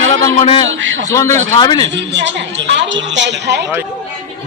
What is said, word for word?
মেলা প্রাঙ্গনে সুগন্ধ কিছু খাওয়াবি নি?